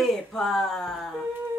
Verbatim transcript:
Epa!